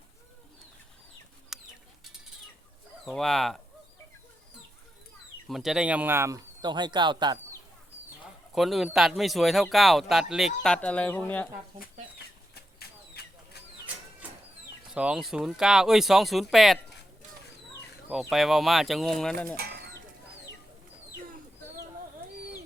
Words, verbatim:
เพราะว่ามันจะได้งามๆต้องให้ก้าวตัดคนอื่นตัดไม่สวยเท่าก้าวตัดเหล็กตัดอะไรพวกเนี้ยสองศูนย์เก้าเอ้ยสองศูนย์แปดออกไปว่ามาจะงงแล้วนั่นเนี่ย